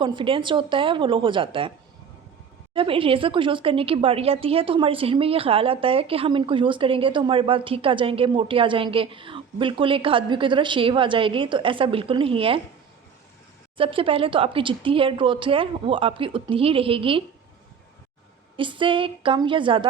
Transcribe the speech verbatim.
Confidence होता है वो लो हो जाता है। जब इरेज़र को यूज़ करने की बारी आती है तो हमारे जहन में ये ख्याल आता है कि हम इनको यूज़ करेंगे तो हमारे बाल ठीक आ जाएंगे, मोटे आ जाएंगे, बिल्कुल एक आदमी की तरह शेव आ जाएगी। तो ऐसा बिल्कुल नहीं है। सबसे पहले तो आपकी जितनी हेयर ग्रोथ है वो आपकी उतनी ही रहेगी। इससे कम या ज़्यादा